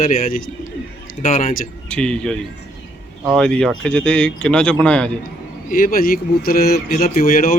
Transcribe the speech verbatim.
ਰਿਹਾ ਜੀ ਡਾਰਾਂ 'ਚ। ਠੀਕ ਹੈ ਜੀ। ਆ ਇਹਦੀ ਅੱਖ ਜੇ ਤੇ ਕਿੰਨਾ 'ਚ ਬਣਾਇਆ ਜੀ ਇਹ ਭਾਜੀ? ਕਬੂਤਰ ਇਹਦਾ ਪਿਓ ਜਿਹੜਾ